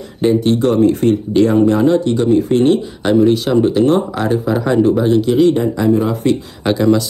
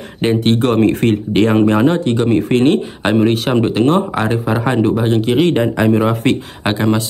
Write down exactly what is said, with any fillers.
dan tiga midfield. Yang mana tiga midfield ni, Amir Hisham duduk tengah, Arif Farhan duduk bahagian kiri dan Amir Rafiq akan masuk